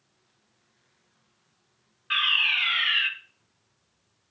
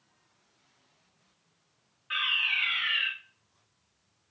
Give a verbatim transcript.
(no speech)